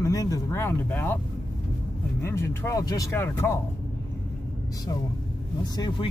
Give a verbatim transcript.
Coming into the roundabout, and engine twelve just got a call. So let's see if we